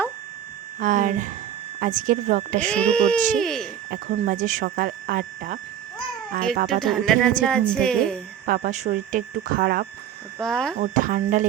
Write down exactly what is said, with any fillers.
আর আজকের ব্লগটা শুরু করছি। এখন বাজে সকাল আটটা আর পাপা তো উঠে গেছে ঘুম থেকে। পাপার শরীরটা একটু খারাপ, ও ঠান্ডা